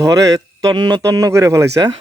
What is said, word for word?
ঘরে তন্ন তন্ন করে ফেলাইছে।